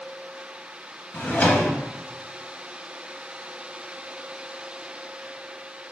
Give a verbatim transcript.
(no speech)